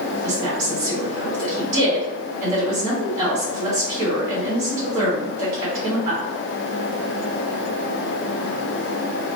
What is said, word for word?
was now sincerely hope that he did, and that it was nothing else less pure and innocent allurement that kept him up.